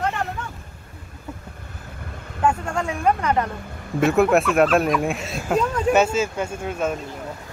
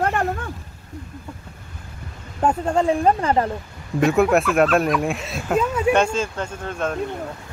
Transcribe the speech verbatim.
डालो ना, पैसे ज्यादा ले लेना, बना डालो। बिल्कुल पैसे ज्यादा ले लें। पैसे पैसे थोड़े ज्यादा ले लेना।